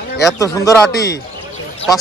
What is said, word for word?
এত সুন্দর আটি